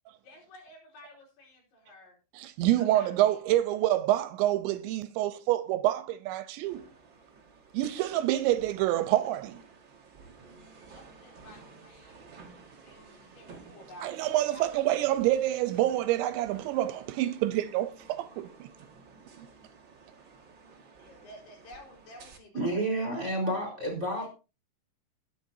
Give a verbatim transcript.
That's what everybody was saying to her. You want to go everywhere Bop go, but these folks fuck with Bop and not you. You shouldn't have been at that girl party. Ain't no motherfucking way I'm dead ass bored that I gotta pull up on people that don't fuck with me. Yeah, that, that, that was me. Yeah, and Bob, Bob